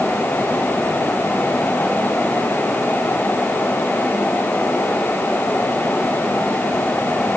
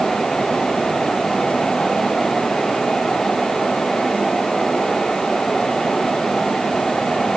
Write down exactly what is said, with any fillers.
(no speech)